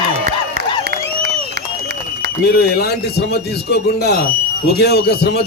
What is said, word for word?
మీరు ఎలాంటి శ్రమ తీసుకోకుండా ఒకే ఒక శ్రమ